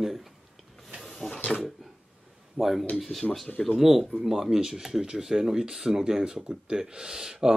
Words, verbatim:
ね、ここで前もお見せしましたけども、まあ、民主集中制のいつつの原則ってあ